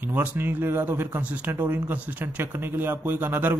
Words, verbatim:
inverse नहीं निकलेगा तो फिर कंसिस्टेंट और इनकंसिस्टेंट चेक करने के लिए आपको एक अनदर